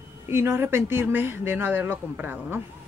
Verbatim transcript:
y no arrepentirme de no haberlo comprado, ¿no?